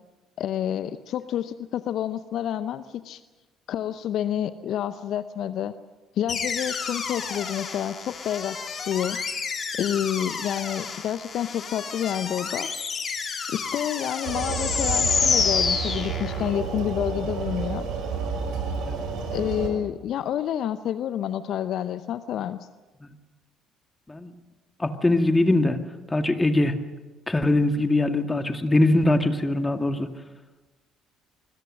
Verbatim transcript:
Ee, çok turistik bir kasaba olmasına rağmen hiç kaosu beni rahatsız etmedi. Plajları kum teşkil mesela. Çok berrak suyu. Ee, Yani gerçekten çok tatlı bir yerde o da. İşte yani mağaza seyahatini de gördüm. Tabii gitmişken yakın bir bölgede bulunuyor. Ee, ya öyle ya seviyorum ben o tarz yerleri. Sen sever misin? Ben Akdenizci değilim de daha çok Ege, Karadeniz gibi yerleri daha çok, denizini daha çok seviyorum daha doğrusu.